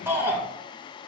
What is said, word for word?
(no speech)